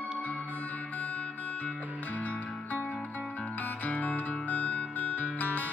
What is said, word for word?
(no speech)